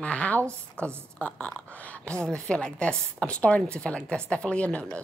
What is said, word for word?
my house, because uh, I feel like that's, I'm starting to feel like that's definitely a no-no.